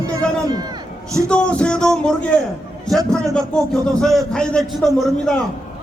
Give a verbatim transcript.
관계자는 시도 새도 모르게 재판을 받고 교도소에 가야 될지도 모릅니다.